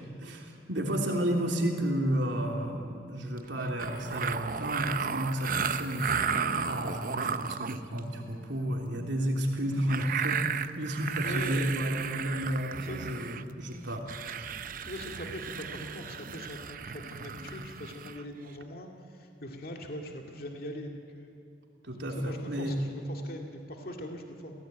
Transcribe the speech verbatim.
Des fois, ça m'arrive aussi que euh, je ne veux pas aller à la salle à matin, je commence à fonctionner parce que je prends un petit repos, il y a des excuses dans ma tête, je suis fatigué, voilà, je, je pars. Tu vois, c'est que après, tu fais comme ça, parce qu'après, ça va être une habitude, tu vas sûrement y aller de moins en moins, et au final, tu vois, tu ne vas plus jamais y aller. Tout à fait. Moi, je me force quand même, et parfois, je t'avoue, je me force.